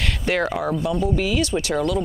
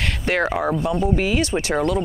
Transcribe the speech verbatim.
There are bumblebees, which are a little